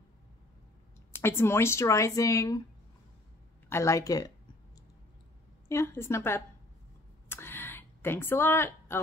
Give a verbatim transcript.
It's moisturizing. I like it. Yeah, it's not bad. Thanks a lot. I'll